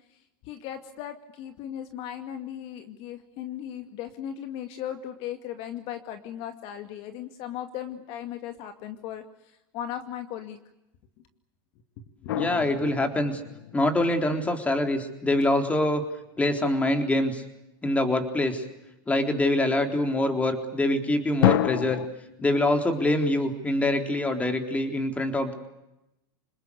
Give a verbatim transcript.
He gets that keep in his mind, and he give and he definitely makes sure to take revenge by cutting our salary. I think some of them time it has happened for one of my colleague. Yeah, it will happen not only in terms of salaries, they will also play some mind games in the workplace. Like they will allot you more work, they will keep you more pressure, they will also blame you indirectly or directly in front of